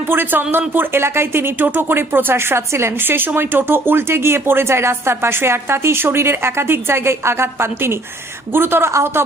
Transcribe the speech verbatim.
পুরে চন্দনপুর এলাকায় তিনি টোটো করে প্রচার সারছিলেন। সেই সময় টোটো উল্টে গিয়ে পড়ে যায় রাস্তার পাশে, আর তাতেই শরীরের একাধিক জায়গায় আঘাত পান তিনি। গুরুতর আহত